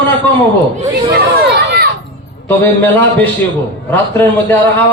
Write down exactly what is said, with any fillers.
না কম হবো, তবে মেলা বেশি হবো রাত্রের মধ্যে। আর